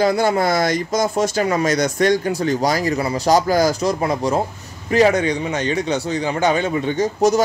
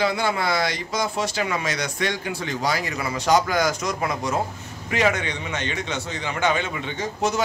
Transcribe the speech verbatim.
வந்து நம்ம இப்போ தான் ஃபர்ஸ்ட் டைம் நம்ம இதை சேல்க்குன்னு சொல்லி வாங்கியிருக்கோம். நம்ம ஷாப்பில் ஸ்டோர் பண்ண போகிறோம். ப்ரீ ஆர்டர் எதுவுமே நான் எடுக்கல. ஸோ இது நம்மகிட்ட அவைலபிள் இருக்குது. பொதுவாக